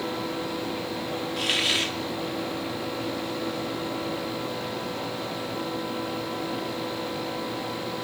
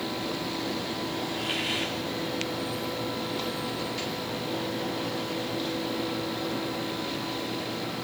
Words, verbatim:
(no speech)